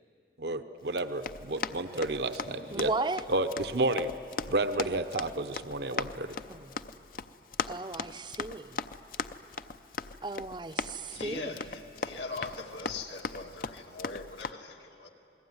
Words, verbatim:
Or whatever, one thirty last night. Yeah. What? Oh, this morning. Brad already had tacos this morning at one thirty. Oh, I see. Oh, I see. Yeah, he had octopus at one thirty in the morning, or whatever the heck it was.